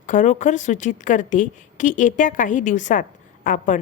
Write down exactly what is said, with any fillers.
खरोखर सूचित करते की येत्या काही दिवसात आपण